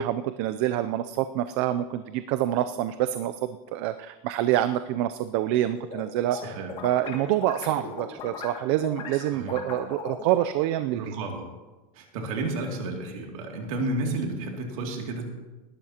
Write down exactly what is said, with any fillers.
ممكن تنزّلها، المنصات نفسها ممكن تجيب كذا منصة مش بس منصات آآ محلية عندك، في منصات دولية ممكن تنزّلها، صحيح. فالموضوع بقى صعب دلوقتي شوية بصراحة، لازم لازم ر إمم. ر رقابة شوية من البيت. رقابة. طب خلّيني أسألك سؤال أخير بقى، أنت من الناس اللي بتحب تخش كده